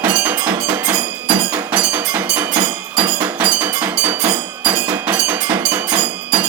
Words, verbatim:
(no speech)